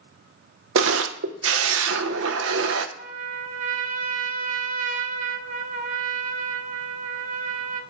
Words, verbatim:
(no speech)